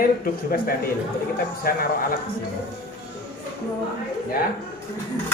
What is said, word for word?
Duduk juga steril, jadi kita bisa naruh alat di sini. Ya.